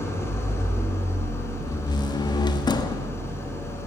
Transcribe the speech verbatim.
(no speech)